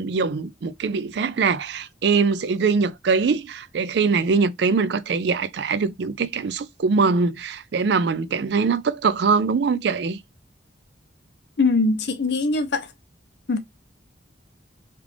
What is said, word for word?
dùng một cái biện pháp là em sẽ ghi nhật ký, để khi mà ghi nhật ký mình có thể giải tỏa được những cái cảm xúc của mình, để mà mình cảm thấy nó tích cực hơn, đúng không chị? Ừ, chị nghĩ như vậy. Ừ.